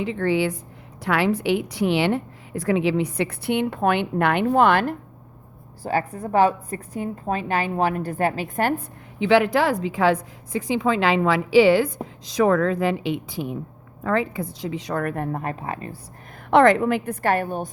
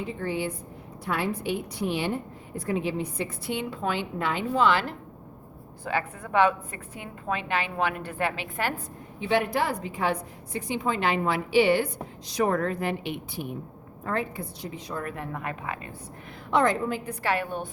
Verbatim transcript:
degrees times eighteen is going to give me sixteen point nine one. So x is about sixteen point nine one, and does that make sense? You bet it does, because sixteen point nine one is shorter than eighteen. All right, because it should be shorter than the hypotenuse. All right, we'll make this guy a little